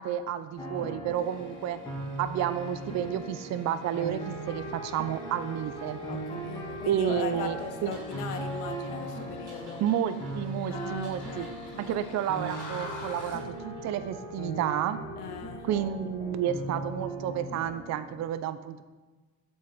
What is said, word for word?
al di fuori, però comunque abbiamo uno stipendio fisso in base alle ore fisse che facciamo al mese. Quindi hai fatto straordinari, immagino, in questo periodo. Molti, molti, molti, anche perché ho lavorato, ho lavorato tutte le festività, quindi è stato molto pesante anche proprio da un punto